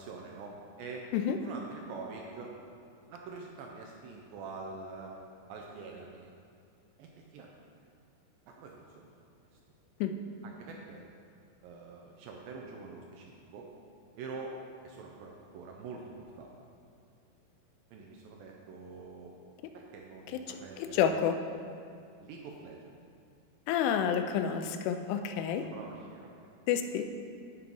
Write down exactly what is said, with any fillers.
no? E Mhm. durante il Covid la curiosità mi ha spinto al al chiedermi: effettivamente, ma come funziona tutto questo? Mh. Anche perché, uhm, diciamo per un gioco nello specifico ero e sono ancora tuttora molto motivato. Quindi mi sono detto: Che "Perché che non gio che gioco? prendere League of Legends?" Ah, lo conosco, Non okay. lo conosci, ah. Sì, sì.